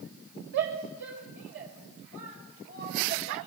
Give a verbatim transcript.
(no speech)